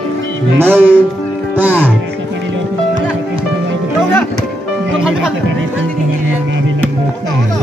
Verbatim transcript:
nol empat.